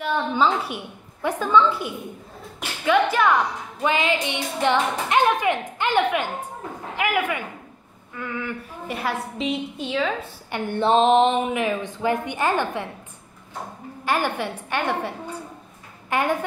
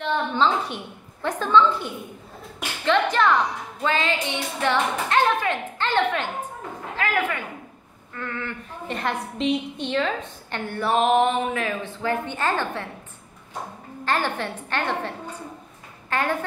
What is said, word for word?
The monkey. Where's the monkey? Good job. Where is the elephant? Elephant. Elephant. Mm, it has big ears and long nose. Where's the elephant? Elephant. Elephant. Elephant.